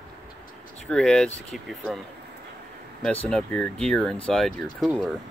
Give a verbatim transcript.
screw heads to keep you from messing up your gear inside your cooler.